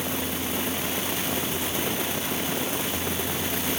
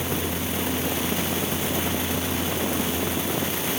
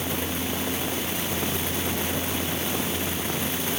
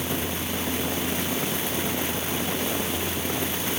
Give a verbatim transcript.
(no speech)